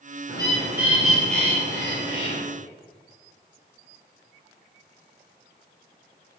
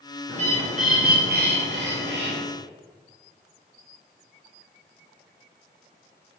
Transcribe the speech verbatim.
(no speech)